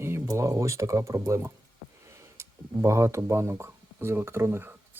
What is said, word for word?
І була ось така проблема. Багато банок з електронних